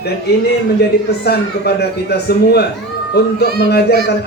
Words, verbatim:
Dan ini menjadi pesan kepada kita semua untuk mengajarkan